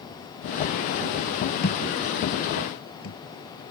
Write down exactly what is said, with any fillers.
(no speech)